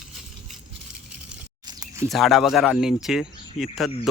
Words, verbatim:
झाडा बघा राणींचे इथं